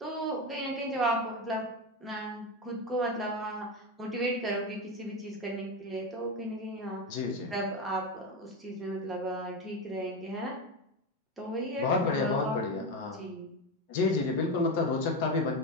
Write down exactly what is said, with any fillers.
तो कहीं न कहीं जब आप मतलब अ, खुद को मतलब हाँ, मोटिवेट करोगे किसी भी चीज़ करने के लिए तो कहीं न कहीं हाँ, जी, जी। मतलब आप उस चीज़ में मतलब अ, ठीक रहेंगे, है ना? तो वही है बहुत बढ़िया, बहुत थोड़ा-सा बढ़िया। अ, जी। जी, जी, जी, बिल्कुल मतलब रोचकता भी बन